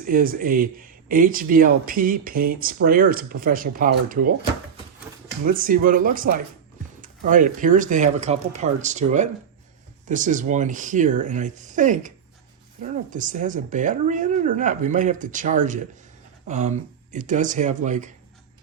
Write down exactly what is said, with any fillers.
is a H V L P paint sprayer. It's a professional power tool. Let's see what it looks like. All right, it appears to have a couple parts to it. This is one here, and I think, I don't know if this has a battery in it or not. We might have to charge it. Um, it does have like